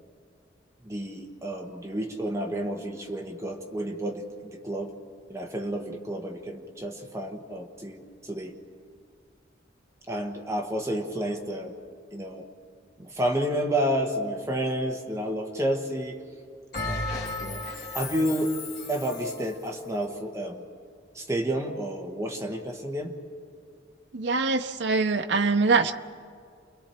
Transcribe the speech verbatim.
the um the rich owner Abramovich when he got when he bought the, the club. You know, I fell in love with the club. I became a Chelsea fan up to today. And I've also influenced uh, you know family members and my friends that I love Chelsea. You know, have you ever visited Arsenal for, um, stadium or watched an in-person game? Yeah, so um, it was actually